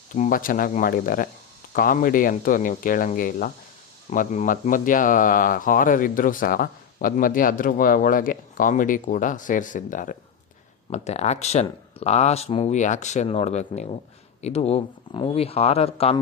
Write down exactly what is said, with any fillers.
ತುಂಬ ಚೆನ್ನಾಗಿ ಮಾಡಿದ್ದಾರೆ. ಕಾಮಿಡಿ ಅಂತೂ ನೀವು ಕೇಳೋಂಗೆ ಇಲ್ಲ. ಮದ್ ಮಧ್ಯ ಮಧ್ಯ ಹಾರರ್ ಇದ್ದರೂ ಸಹ ಮಧ್ಯ ಮಧ್ಯ ಅದ್ರ ಒಳಗೆ ಕಾಮಿಡಿ ಕೂಡ ಸೇರಿಸಿದ್ದಾರೆ. ಮತ್ತು ಆ್ಯಕ್ಷನ್, ಲಾಸ್ಟ್ ಮೂವಿ ಆ್ಯಕ್ಷನ್ ನೋಡಬೇಕು ನೀವು. ಇದು ಮೂವಿ ಹಾರರ್ ಕಾಮಿಡಿ